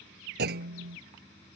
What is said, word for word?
(no speech)